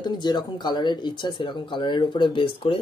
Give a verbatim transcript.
তুমি যেরকম কালারের ইচ্ছা সেরকম কালারের উপরে বেস করে